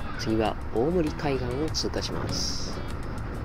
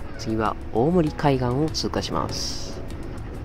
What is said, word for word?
次は大森海岸を通過します。